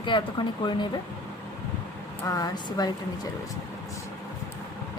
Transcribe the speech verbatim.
এতখানি করে নেবে আর সেবারিটা নিচে রয়েছে।